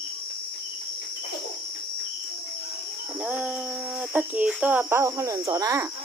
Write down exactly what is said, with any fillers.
nó tất kỳ to bao hơn lần rồi nè